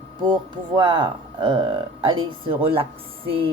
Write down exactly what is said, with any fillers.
pour pouvoir euh, aller se relaxer